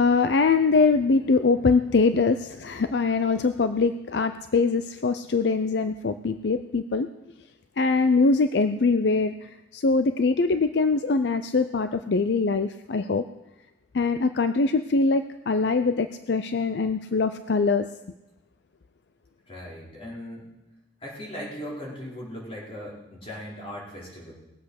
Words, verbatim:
Uh, and there would be to open theaters and also public art spaces for students and for people people and music everywhere, so the creativity becomes a natural part of daily life, I hope. And a country should feel like alive with expression and full of colors. Right. And I feel like your country would look like a giant art festival.